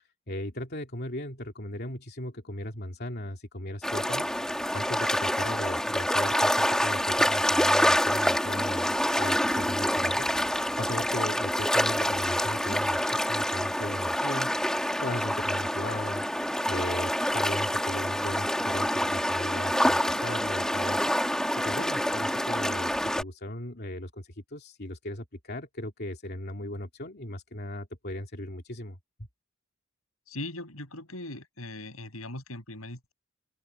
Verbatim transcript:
Eh, y trata de comer bien, te recomendaría muchísimo que comieras manzanas y comieras fruta antes de que trataras de de hacer cualquier tipo de cosa relacionada a la cena, cena o algo así que consumas por ahí. Vas a ver que lo que es la la manzana te ayuda muchísimo también con la energía, te vas a sentir más motivado, eh, probablemente tengas buenas buenas oportunidades para cazarlos, ¿sabes? Y pues bueno, ahora sí que si te gustaron, eh, los consejitos, si los quieres aplicar, creo que serían una muy buena opción y más que nada te podrían servir muchísimo. Sí, yo yo creo que, eh eh, digamos que en primera